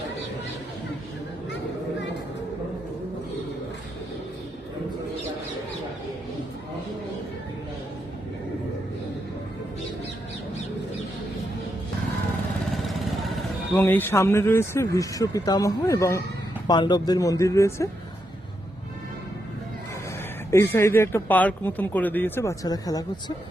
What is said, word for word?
এবং এই সামনে রয়েছে ভীষ্ম পিতামহ এবং পাণ্ডবদের মন্দির রয়েছে। এই সাইডে একটা পার্ক মতন করে দিয়েছে, বাচ্চারা খেলা করছে।